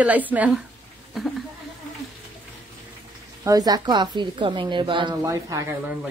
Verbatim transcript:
I smell. Oh, is that coffee coming there, bud? A life hack I learned like